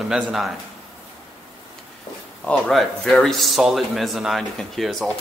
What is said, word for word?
The mezzanine. All right, very solid mezzanine. You can hear it's all